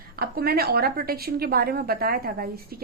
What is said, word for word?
आपको मैंने aura protection के बारे में बताया था गाइस, ठीक है।